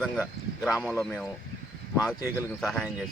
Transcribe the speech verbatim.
విధంగా గ్రామంలో మేము మాకు చేయగలిగిన సహాయం చేసి